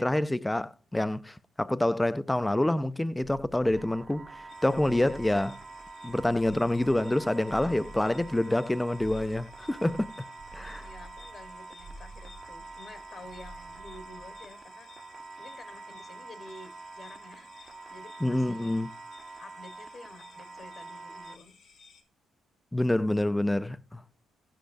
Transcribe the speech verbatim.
terakhir sih Kak, yang aku tahu terakhir itu tahun lalu lah mungkin, itu aku tahu dari temanku. Itu aku ngeliat ya pertandingan turnamen gitu kan, terus ada yang kalah ya planetnya diledakin sama dewanya. Ya aku nggak ngikutin yang terakhir itu, cuma tahu yang dulu-dulu aja karena mungkin karena makin kesini jadi jarang ya, jadi masih Mm-mm. update-nya tuh yang update cerita dulu. Bener bener bener.